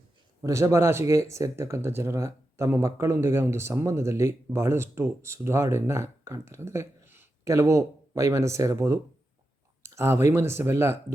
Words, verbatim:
ವೃಷಭ ರಾಶಿಗೆ ಸೇರ್ತಕ್ಕಂಥ ಜನರ ತಮ್ಮ ಮಕ್ಕಳೊಂದಿಗೆ ಒಂದು ಸಂಬಂಧದಲ್ಲಿ ಬಹಳಷ್ಟು ಸುಧಾರಣೆಯನ್ನು ಕಾಣ್ತಾರೆ. ಅಂದರೆ ಕೆಲವು ವೈಮನಸ್ಸು ಇರ್ಬೋದು, ಆ ವೈಮನಸ್ಸವೆಲ್ಲ